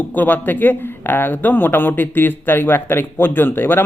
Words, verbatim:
শুক্রবার থেকে একদম মোটামুটি তিরিশ তারিখ বা এক তারিখ পর্যন্ত। এবার